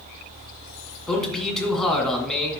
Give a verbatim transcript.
Don't be too hard on me.